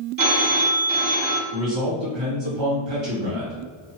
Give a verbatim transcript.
The result depends upon Petrograd.